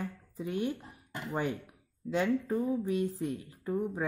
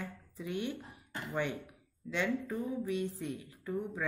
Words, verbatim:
three y. Then two B C, two